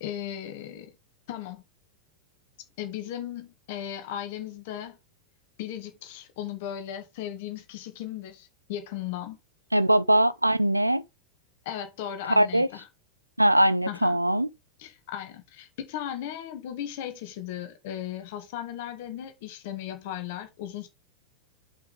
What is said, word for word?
Ee, tamam. E, bizim e, ailemizde biricik onu böyle sevdiğimiz kişi kimdir yakından? E, baba, anne, Evet, doğru, anneydi. kardeş. Ha, anne, Aha, tamam. aynen. Bir tane bu bir şey çeşidi. E, hastanelerde ne işlemi yaparlar? Uzun